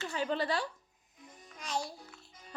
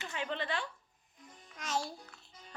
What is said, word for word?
High বলে দাও। High.